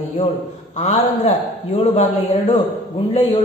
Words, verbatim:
ಏಳು. ಆರು ಅಂದ್ರೆ ಏಳು ಭಾಗಲ ಎರಡು ಗುಂಡ್ಲೆ ಏಳು